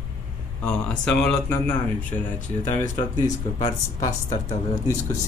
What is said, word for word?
O, a samolot nad nami przeleci. Tam jest lotnisko, pas, pas startowy, lotnisko